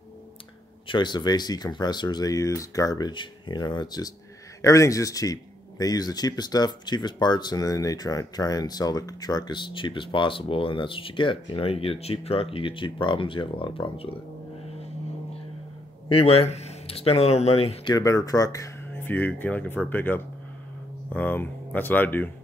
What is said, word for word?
choice of A C compressors they use, garbage. You know, it's just, everything's just cheap. They use the cheapest stuff, cheapest parts, and then they try try and sell the truck as cheap as possible, and that's what you get. You know, you get a cheap truck, you get cheap problems, you have a lot of problems with it. Anyway, spend a little more money, get a better truck if you're looking for a pickup. Um, that's what I do.